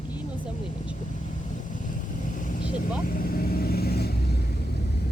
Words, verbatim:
спокійну землиночку. Ще два.